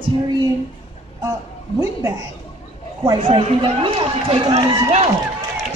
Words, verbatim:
Humanitarian uh, windbag, quite frankly, that we have to take on as well.